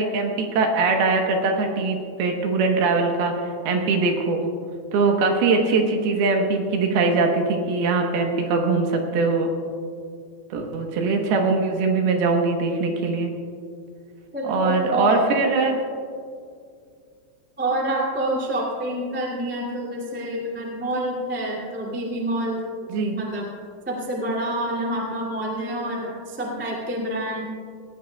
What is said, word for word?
MP का add आया करता था टीवी पे, टूर एंड ट्रैवल का, एमपी देखो, तो काफ़ी अच्छी अच्छी चीज़ें एमपी की दिखाई जाती थी कि यहाँ पे एमपी का घूम सकते हो। तो चलिए अच्छा, वो म्यूज़ियम भी मैं जाऊँगी देखने के लिए। और और फिर और आपको शॉपिंग करनी है तो जैसे अगर मॉल है तो डीवी मॉल, जी मतलब सबसे बड़ा यहाँ का मॉल है और सब टाइप के ब्रांड